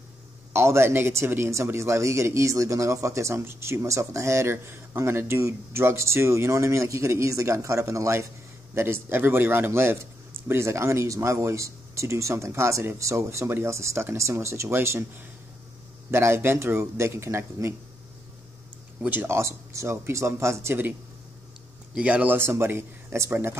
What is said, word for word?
all that negativity in somebody's life. Like, he could have easily been like, oh, fuck this, I'm shooting myself in the head, or I'm going to do drugs too. You know what I mean? Like, he could have easily gotten caught up in the life that is everybody around him lived. But he's like, I'm going to use my voice to do something positive, so if somebody else is stuck in a similar situation that I've been through, they can connect with me, which is awesome. So peace, love, and positivity. You got to love somebody that's spreading that positivity.